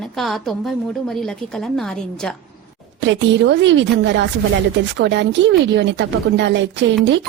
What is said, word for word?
కనుక తొంభై మూడు మరియు లక్కీ కలర్ నారింజ. ప్రతిరోజు ఈ విధంగా రాశి ఫలాలు తెలుసుకోవడానికి వీడియోని తప్పకుండా లైక్ చేయండి.